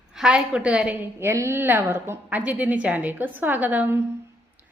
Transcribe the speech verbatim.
Hi കൂട്ടുകാരെ, എല്ലാവർക്കും അജിതിനി ചാനലിലേക്ക് സ്വാഗതം.